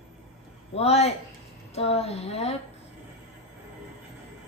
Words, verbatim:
What the heck?